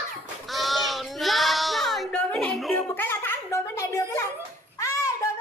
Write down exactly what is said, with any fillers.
Oh no. Rồi, đội bên này oh, no. Đưa một cái là thắng, đội bên này đưa cái là